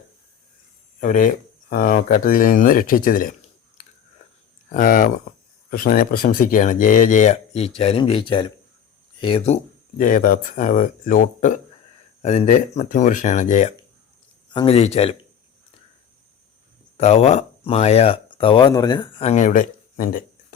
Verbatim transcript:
അവരെ കട്ടതിൽ നിന്ന് രക്ഷിച്ചതിൽ കൃഷ്ണനെ പ്രശംസിക്കുകയാണ്. ജയ ജയ, ജയിച്ചാലും ജയിച്ചാലും. ഏതു ജയതാത്, അത് ലോട്ട് അതിൻ്റെ മധ്യപുരുഷനാണ് ജയ. അങ്ങ് ജയിച്ചാലും. തവ മായ, തവ എന്ന് പറഞ്ഞാൽ അങ്ങയുടെ, നിൻ്റെ.